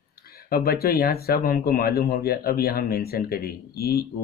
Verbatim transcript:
अब बच्चों यहाँ सब हमको मालूम हो गया। अब यहाँ मेंशन करिए ई